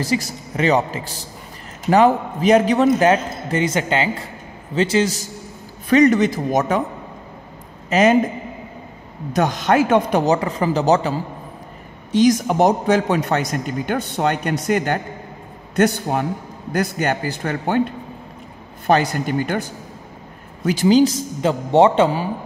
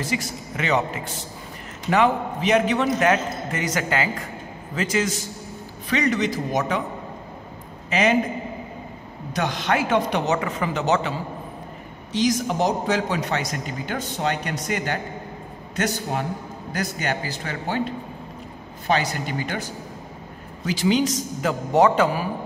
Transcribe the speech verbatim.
Basics, ray optics. Now we are given that there is a tank which is filled with water, and the height of the water from the bottom is about twelve point five centimeters. So I can say that this one, this gap is twelve point five centimeters, which means the bottom